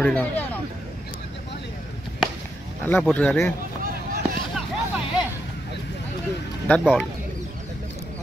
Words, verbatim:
நல்லா போட்டிருக்காரு. Dot ball.